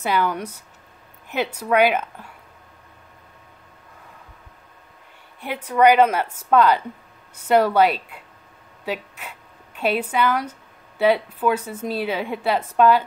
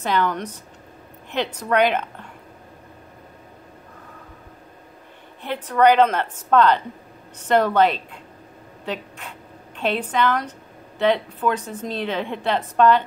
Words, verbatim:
sounds hits right hits right on that spot. So like the K sound, that forces me to hit that spot.